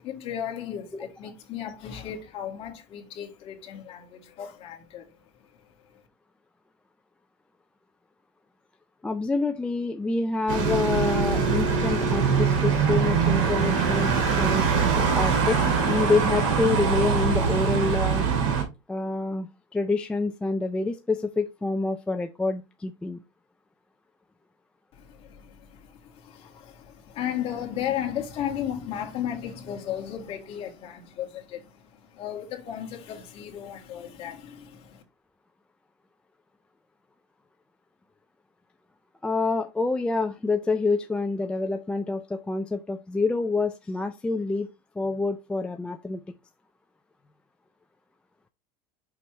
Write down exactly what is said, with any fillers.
It really is. It makes me appreciate how much we take written language for granted. Absolutely, we have uh, instant access to so much information and uh, text. We have to rely on the oral uh, uh, traditions and a very specific form of uh, record keeping. And uh, their understanding of mathematics was also pretty advanced, wasn't it? Uh, with the concept of zero and all that. Uh, oh yeah, that's a huge one. The development of the concept of zero was massive leap forward for uh, mathematics.